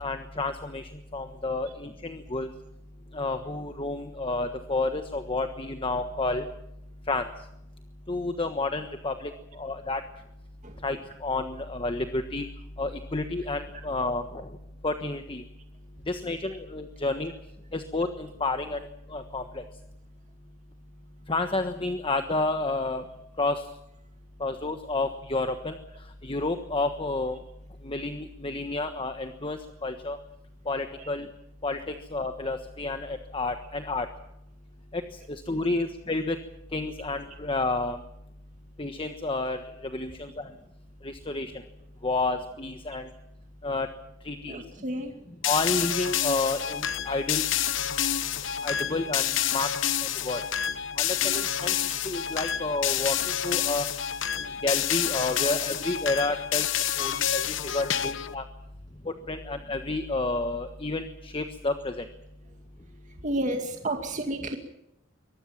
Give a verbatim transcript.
and transformation from the ancient Gauls uh, who roamed uh, the forest of what we now call France to the modern republic uh, that thrives on uh, liberty, uh, equality, and uh, fraternity. This nation uh, journey is both inspiring and uh, complex. France has been at the uh, cross, crossroads of European Europe of uh, millen- millennia, uh, influenced culture, political politics, uh, philosophy, and it- art and art. Its story is filled with kings and uh, patience, uh, revolutions, and restoration, wars, peace, and uh, treaties, Sí. all leaving uh, in idle, edible and marks on the world. Understanding French history is like uh, walking through a gallery uh, where every era tells a story, every figure leaves a footprint, and every uh, event shapes the present. Yes, absolutely.